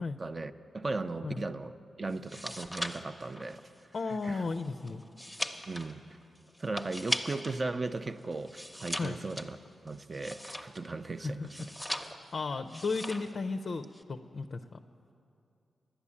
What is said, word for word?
はい。がね、やっぱりあの、はい。ピザのピラミッドとかその辺見たかったんで、ああ、いいですね。うん。ただなんかよくよく調べると結構大はい。変そうだなって感じで、ちょっと断念しちゃいましたね。ああ、どういう点で大変そうと思ったんですか？